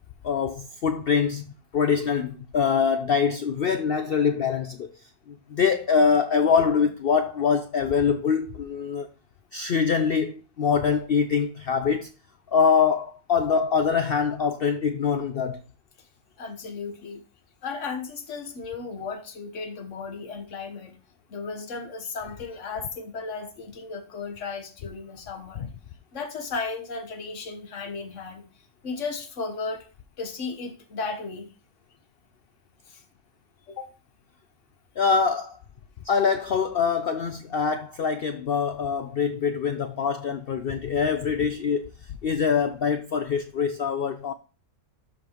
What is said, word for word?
uh, footprints, traditional uh, diets were naturally balanced. They uh, evolved with what was available. Um, seasonally modern eating habits, uh, on the other hand, often ignore that. Absolutely. Our ancestors knew what suited the body and climate. The wisdom is something as simple as eating a curd rice during the summer. That's a science and tradition hand in hand. We just forgot to see it that way. Uh, I like how uh, cousins acts like a bu- uh, bridge between the past and present. Every dish i- is a bite for history served on